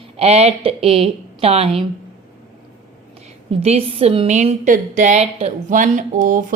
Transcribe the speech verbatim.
at a time. This meant that one of